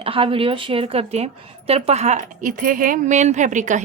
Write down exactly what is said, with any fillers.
हा video share करते. तर पहा, इथे हे मेन फॅब्रिक आहे.